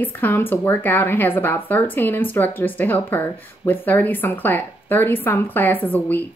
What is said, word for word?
come to work out and has about thirteen instructors to help her with thirty some class thirty some classes a week.